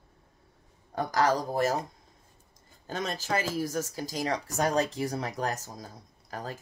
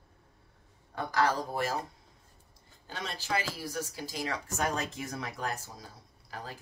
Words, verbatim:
of olive oil. And I'm going to try to use this container because I like using my glass one now. I like